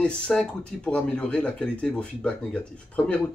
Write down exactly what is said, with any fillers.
Cinq outils pour améliorer la qualité de vos feedbacks négatifs. Premier outil.